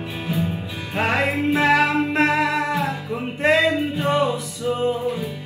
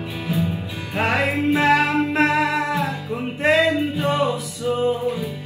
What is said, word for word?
Ay mamá, contento soy